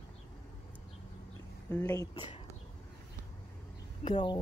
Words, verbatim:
late grow